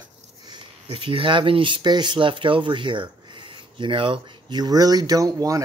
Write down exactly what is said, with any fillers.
If you have any space left over here, you know, you really don't want